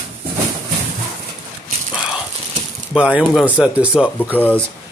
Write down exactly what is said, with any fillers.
But I am going to set this up because